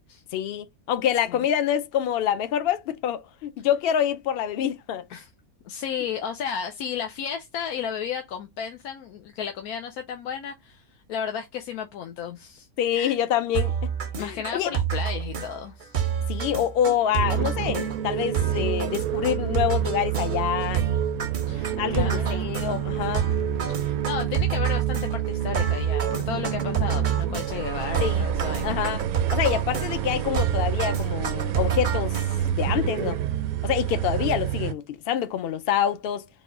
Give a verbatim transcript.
Sí, aunque la Sí. comida no es como la mejor vez, pero yo quiero ir por la bebida. Sí, o sea, si la fiesta y la bebida compensan que la comida no sea tan buena, la verdad es que sí me apunto. Sí, yo también. Más que nada por las Oye, playas y todo. sí, o, o ah, no sé, tal vez eh, descubrir nuevos lugares allá, algún Claro. museo, ajá. No, tiene que haber bastante parte histórica ya, por todo lo que ha pasado, pues, con Che Guevara y toda Sí, esa vaina. ajá. O sea, y aparte de que hay como todavía como objetos de antes, ¿no? O sea, y que todavía lo siguen utilizando, como los autos.